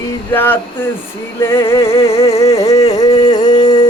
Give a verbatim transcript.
রাত ছিলে